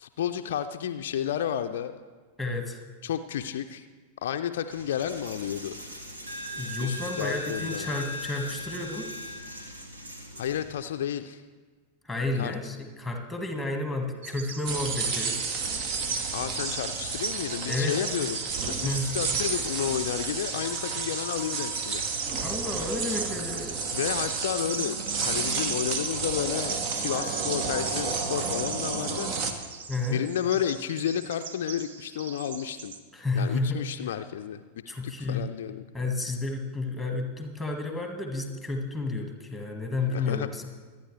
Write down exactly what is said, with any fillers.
Futbolcu kartı gibi bir şeyler vardı. Evet. Çok küçük. Aynı takım gelen mi alıyordu? Yok lan, bayağı bildiğin çarp, çarpıştırıyordu. Hayır, taso değil. Hayır ya. Yani. Kartta da yine aynı mantık. Kökme muhabbetleri. Aa, sen çarpıştırıyor muydun? Biz evet. Şey yapıyorduk. Biz de atıyorduk bunu oynar gibi. Aynı takım gelen alıyordu hepsini. Allah, öyle demek yani. Ve hatta böyle hani bizim oynadığımızda böyle Sivas Spor, Kayseri Spor falan da vardı. Birinde böyle iki yüz elli kart mı ne birikmişti, onu almıştım. Yani ütmüştüm herkese. Ütmüştük falan diyorduk. Yani sizde ütüm, yani ütüm tabiri vardı da biz köktüm diyorduk ya. Neden bilmiyorum.